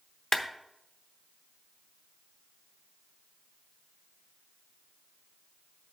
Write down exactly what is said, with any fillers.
(no speech)